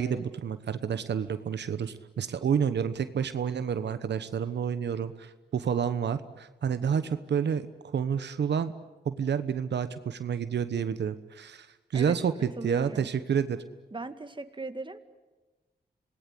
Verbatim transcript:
de bu tür arkadaşlarla konuşuyoruz. Mesela oyun oynuyorum. Tek başıma oynamıyorum. Arkadaşlarımla oynuyorum. Bu falan var. Hani daha çok böyle konuşulan hobiler benim daha çok hoşuma gidiyor diyebilirim. Güzel Evet, sohbetti ya. katılıyorum. Teşekkür ederim. Ben teşekkür ederim.